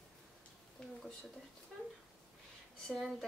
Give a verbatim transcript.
kus see tehtud on. see on